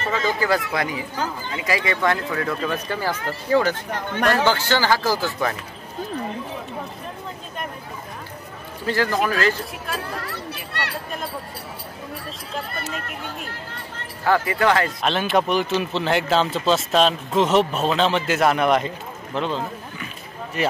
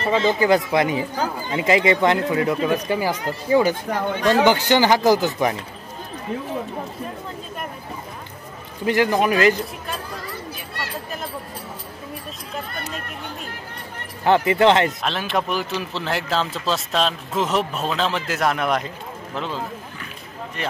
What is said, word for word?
थोडा डोकेबाज पाणी आहे आणि काही काही पाणी थोडे डोकेबाज कमी असतात एवढंच, पण भक्षण हाकवतच पाणी. तुम्ही जे नॉन व्हेज शिकार करून जे खातात त्याला भक्षण म्हणतात, तुम्ही तर शिकार पण नाही केलेली. हा ते तर आहेच. अलंकापुरीतून पुन्हा एकदा आमचं प्रस्थान गृह भवनामध्ये जाणार आहे, बरोबर ना? जे